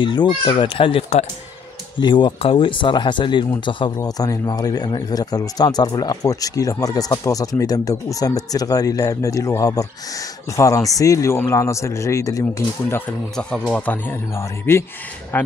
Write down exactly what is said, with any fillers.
بطبيعة الحال لقاء اللي هو قوي صراحة للمنتخب الوطني المغربي أمام إفريقيا الوسطى. نتعرفوا على أقوى تشكيلة في مركز خط وسط الميدان. نبداو بأسامة الترغالي لاعب نادي لو هافر الفرنسي اللي هو من العناصر الجيدة اللي ممكن يكون داخل المنتخب الوطني المغربي.